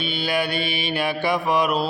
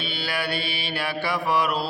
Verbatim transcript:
الذين كفروا